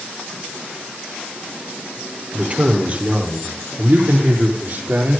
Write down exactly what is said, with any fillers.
The term is young, and you can enter for Spanish,